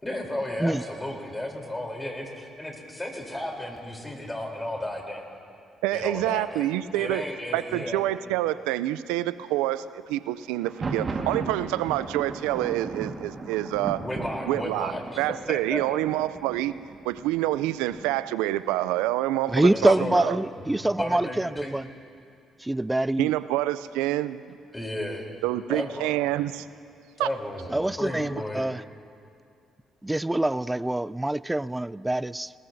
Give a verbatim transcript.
Yeah, bro. Yeah, Yeah. absolutely. That's just all. Yeah, it's and it's since it's happened, you've seen it all. It all died down. E- It all died Exactly. You down. stay It the ain't. like It, the yeah. Joy Taylor thing. You stay the course, and people seem to forget. Only person talking about Joy Taylor is is is, is uh Whitlock. Whitlock. Whitlock. That's it. He the only motherfucker. He, which we know he's infatuated by her. The only He motherfucker was For talking talking about about he, sure. he was talking about Molly Butter Campbell, pink. but she's the baddie. peanut butter skin, Yeah. those big That boy. cans. That boy's Uh, a what's the freak, name? boy. Uh, Jesse Whitlock was like, well, Molly Campbell was one of the baddest